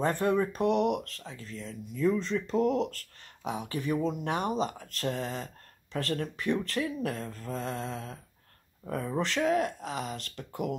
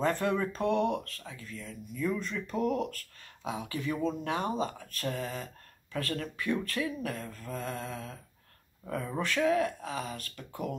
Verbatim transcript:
weather reports, I give you news reports. I'll give you one now that uh, President Putin of uh, uh, Russia has become